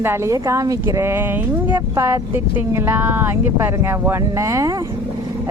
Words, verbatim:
இந்தாலேயே காமிக்கிறேன். இங்கே பார்த்துட்டிங்களா, இங்கே பாருங்கள், ஒன்று